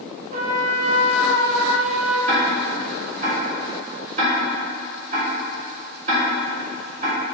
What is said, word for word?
(no speech)